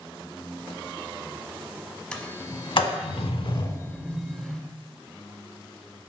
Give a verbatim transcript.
(no speech)